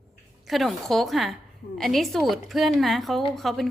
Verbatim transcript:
ขนมโค้กค่ะอันนี้สูตรเพื่อนนะเขาเขาเป็น